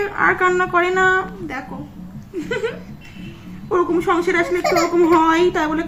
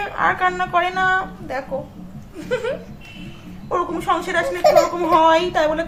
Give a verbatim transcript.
আর কান্না করে না, দেখো ওরকম সংসার আসলে একটু ওরকম হয়, তাই বলে